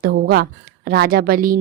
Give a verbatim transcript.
होगा। राजा बलि